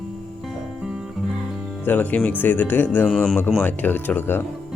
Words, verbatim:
ഇളക്കി മിക്സ് ചെയ്തിട്ട് ഇത് നമുക്ക് മാറ്റി വെച്ച് കൊടുക്കാം.